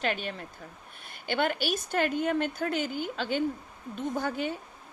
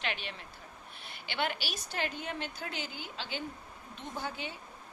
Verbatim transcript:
স্ট্যাডিয়া method. এবার এই স্ট্যাডিয়া মেথডেরই again দু ভাগে